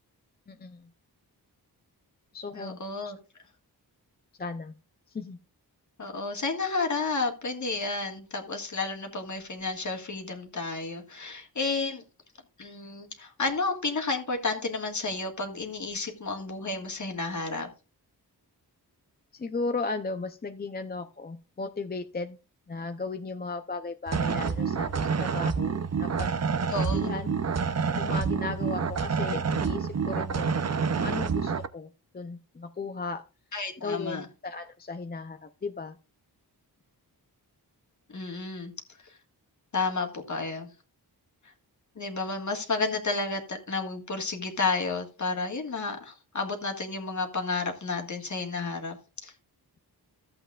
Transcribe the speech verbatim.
Mm. Gusto kong Oo. sana. Oo, sa hinaharap puwede 'yan. Tapos lalo na 'pag may financial freedom tayo. Eh, hmm, ano ang pinakaimportante naman sa'yo 'pag iniisip mo ang buhay mo sa hinaharap? Siguro ano, mas naging ano ako, motivated na gawin yung mga bagay-bagay lalo sa trabaho ko na Oo. pagbubutihan yung mga ginagawa ko kasi iniisip ko rin yung anong gusto ko dun makuha, Ay, tama. gawin sa ano, sa hinaharap, 'di ba? Mm, tama po kayo. 'Di ba ma mas maganda talaga ta na magpursige tayo para 'yun maabot natin yung mga pangarap natin sa hinaharap.